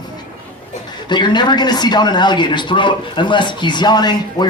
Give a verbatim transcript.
that you're never going to see down an alligator's throat unless he's yawning or